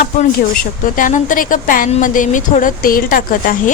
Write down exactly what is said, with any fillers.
आपण घेऊ शकतो। त्यानंतर एका पॅन मध्ये मी थोडं तेल टाकत आहे